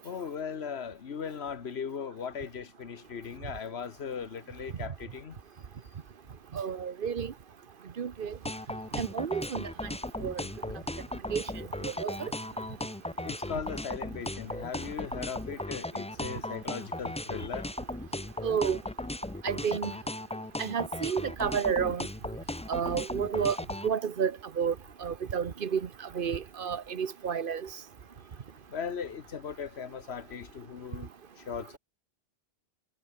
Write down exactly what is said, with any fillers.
Oh, well, uh, you will not believe uh, what I just finished reading. I was uh, literally captivating. Oh, really? Do tell. I'm always on the hunt for book of recommendation. What was it? It's called The Silent Patient. Have you heard of it? It's a psychological thriller. Oh, I think I have seen the cover around. Uh, what wa- what is it about? Uh, without giving away uh, any spoilers. Well, it's about a famous artist who shoots